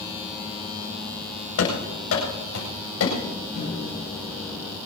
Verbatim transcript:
(no speech)